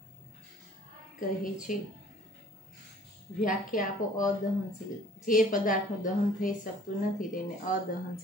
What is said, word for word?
કહે છે. વ્યાખ્યા આપો અદહનશીલ. જે પદાર્થનું દહન થઈ શકતું નથી તેને અદહનશીલ